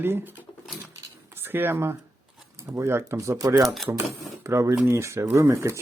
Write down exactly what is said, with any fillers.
Схема, або як там за порядком правильніше, вимикачі